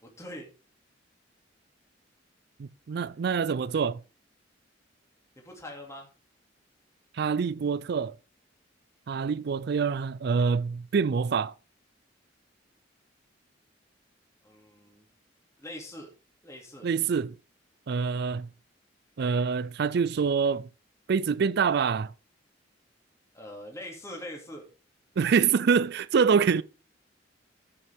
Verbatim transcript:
不对，那那要怎么做？你不猜了吗？哈利波特，哈利波特要让他呃变魔法，嗯，类似类似，类似，呃呃，他就说杯子变大吧，呃，类似类似，类似，这都可以。